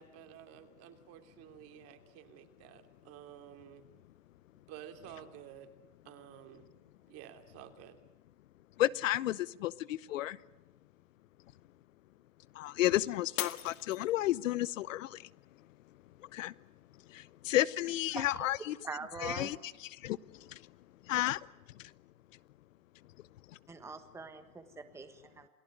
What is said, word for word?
But uh, unfortunately, yeah, I can't make that. Um, but it's all good. Um, yeah, it's all good. What time was it supposed to be for? Uh, yeah, this one was five o'clock too. I wonder why he's doing this so early. Okay. Tiffany, how are you today? Thank you for, huh? And also in anticipation of